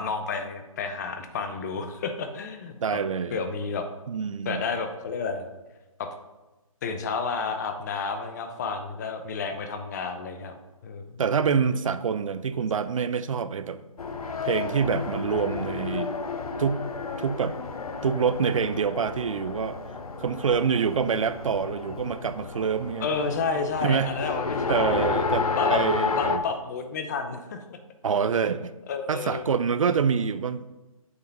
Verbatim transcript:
ลองไปไปหาฟังดูได้เลยเผื่อมีแบบเผื่อได้แบบเขาเรียกอะไรแบบตื่นเช้ามาอาบน้ำนะครับฟังแล้วมีแรงไปทำงานอะไรครับแต่ถ้าเป็นสากลอย่างที่คุณบาสไม่ไม่ชอบไอ้แบบเพลงที่แบบมันรวมในทุกทุกแบบทุกรสในเพลงเดียวป่ะที่อยู่ก็เคลิ้มเคลิ้มอยู่ๆก็ไปแรปต่อแล้วอยู่ก็มากลับมาเคลิ้มเออใช่ใช่ไหมแต่แต่ไอ้บางปรับมูดไม่ทันอ๋อใช่ถ้าสากลมันก็จะมีอยู่บ้าง